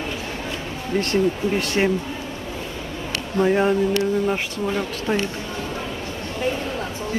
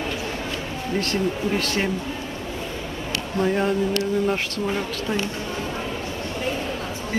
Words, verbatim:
Вісім, вісім. Майами, наверное, наш самолет стоит.